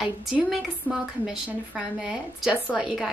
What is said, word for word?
I do make a small commission from it, just to let you guys